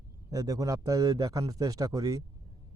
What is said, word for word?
দেখুন আপনাদের দেখানোর চেষ্টা করি।